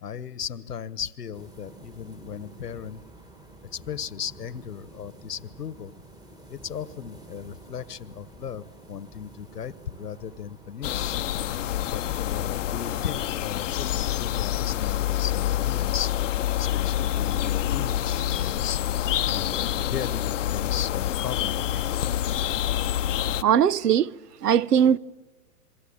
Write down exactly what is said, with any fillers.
I sometimes feel that even when a parent expresses anger or disapproval, it's often a reflection of love wanting to guide rather than punish. But uh, do you think uh, children should understand these uh, moments, especially when their teenage years, uh, really becomes uh, common? Honestly, I think